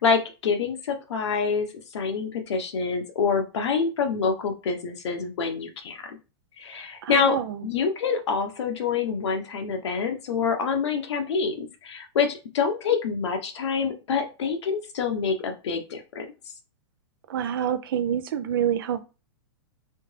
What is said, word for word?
like giving supplies, signing petitions, or buying from local businesses when you can. Now, Oh, you can also join one time events or online campaigns, which don't take much time, but they can still make a big difference. wow. Okay, these are really helpful.